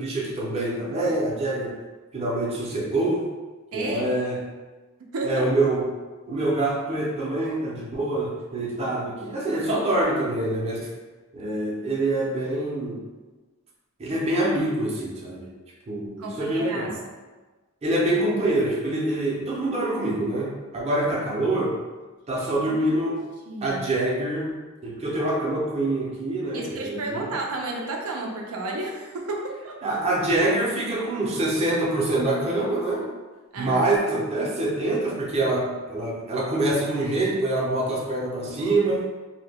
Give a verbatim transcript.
bicho aqui também, também, a Jagger finalmente sossegou. É? É, é o, meu, o meu gato preto também, tá de boa, deitado aqui. Assim, ele só dorme também, né? Mas é, ele é bem. Ele é bem amigo, assim, sabe? Tipo, isso é bem legal. Ele é bem companheiro, tipo, ele, ele, todo mundo dorme comigo, né? Agora que tá calor, tá só dormindo a Jagger, porque eu tenho uma cama queen aqui, né? Isso que eu ia te perguntar, o tamanho da tua cama, porque olha. A, a Jagger fica com sessenta por cento da cama, né? Ah. Mais até setenta por cento, porque ela, ela, ela começa de um jeito, ela bota as pernas pra cima.